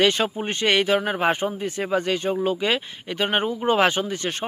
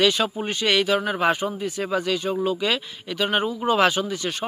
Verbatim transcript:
যেসব পুলিশে এই ধরনের ভাষণ দিছে বা যেসব লোকে এই ধরনের উগ্র ভাষণ দিছে